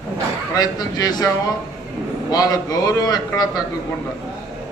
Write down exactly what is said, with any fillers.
ప్రయత్నం చేశామో వాళ్ళ గౌరవం ఎక్కడా తగ్గకుండా